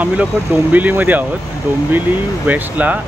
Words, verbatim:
आम्ही लोक डोंबिवलीमध्ये आहोत. डोंबिवली वेस्टला